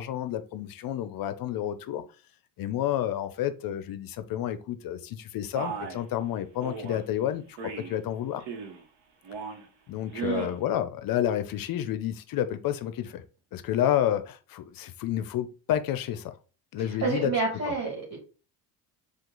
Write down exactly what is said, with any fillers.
l'argent, de la promotion, donc on va attendre le retour. Et moi, heu, en fait, heu, je lui ai dit simplement: «Écoute, heu, si tu fais ça et que Five, l'enterrement est pendant qu'il est à four, Taïwan, tu crois pas qu'il va three, t'en vouloir?» two, one, Donc heu, zero. voilà, là, elle a réfléchi, je lui ai dit: «Si tu l'appelles pas, c'est moi qui le fais». Parce que là, heu, faut c'est faut il ne faut pas cacher ça. Là, je lui ai Parce dit: que «Là, mais tu peux pas». après